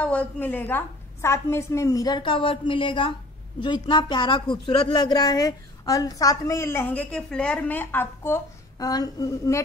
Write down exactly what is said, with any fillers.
Work मिलेगा, साथ में इसमें मिरर का वर्क मिलेगा जो इतना प्यारा खूबसूरत लग रहा है। और साथ में ये लहंगे के फ्लेयर में आपको नेट